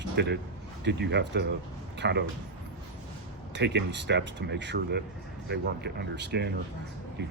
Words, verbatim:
Did it? Did you have to kind of take any steps to make sure that they weren't getting under your skin, or